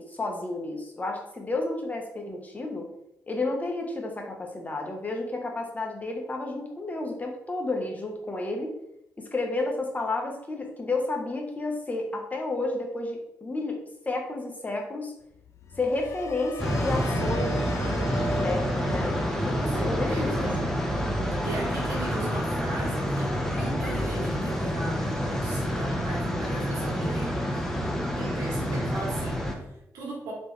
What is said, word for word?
sozinho nisso. Eu acho que se Deus não tivesse permitido, ele não teria tido essa capacidade. Eu vejo que a capacidade dele estava junto com Deus, o tempo todo ali, junto com ele, escrevendo essas palavras que, que Deus sabia que ia ser, até hoje, depois de mil, séculos e séculos, ser referência de ações.